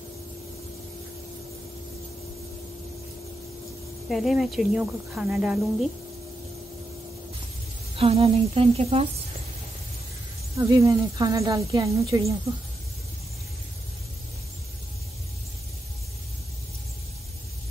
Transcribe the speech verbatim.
पहले मैं चिड़ियों को खाना डालूंगी, खाना नहीं था इनके पास, अभी मैंने खाना डाल के आई हूँ चिड़ियों को।